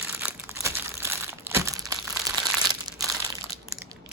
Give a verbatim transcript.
(no speech)